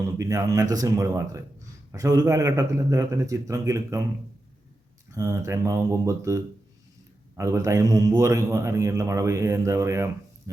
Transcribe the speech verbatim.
പിന്നെ അങ്ങനത്തെ സിനിമകൾ മാത്രമേ. പക്ഷേ ഒരു കാലഘട്ടത്തിൽ അദ്ദേഹത്തിൻ്റെ ചിത്രം കിലുക്കം, തെന്മാവൻ കൊമ്പത്ത്, അതുപോലെ തന്നെ അതിന് മുമ്പ് ഇറങ്ങി ഇറങ്ങിയിട്ടുള്ള മഴ പെയ്യ എന്താ പറയുക